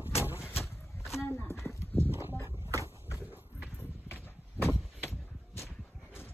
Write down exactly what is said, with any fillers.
นั่นน่ะ